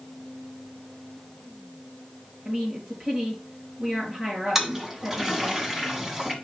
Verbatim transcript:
I mean, it's a pity we aren't higher up. That